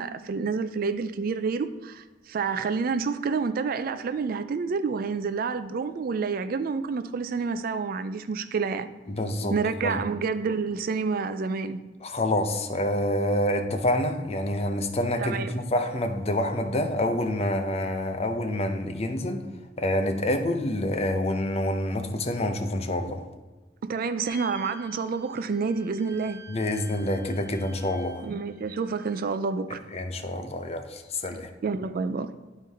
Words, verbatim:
في نازل في العيد الكبير غيره. فخلينا نشوف كده ونتابع ايه الافلام اللي هتنزل وهينزل لها البرومو، واللي هيعجبنا ممكن ندخل السينما سوا، ما عنديش مشكلة يعني. بالظبط نرجع خلاص. بجد السينما زمان. خلاص آه اتفقنا، يعني هنستنى كده تمام. نشوف احمد واحمد ده اول ما اول ما ينزل آه نتقابل آه ون- وندخل سينما ونشوف ان شاء الله. تمام، بس احنا على ميعادنا ان شاء الله بكرة في النادي بإذن الله. بإذن الله كده كده ان شاء الله. ماشي، اشوفك ان شاء الله بكرة. ان شاء الله، يلا سلام. يلا باي باي.